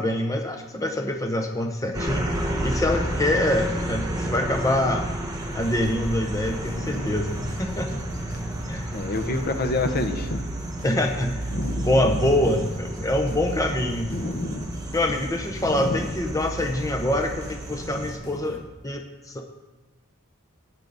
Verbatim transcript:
bem, mas acho que você vai saber fazer as contas certinho. E se ela quer, você vai acabar aderindo à ideia, tenho certeza. Eu vivo para fazer ela feliz. Boa, boa. É um bom caminho. Meu amigo, deixa eu te falar, eu tenho que dar uma saidinha agora que eu tenho que buscar minha esposa e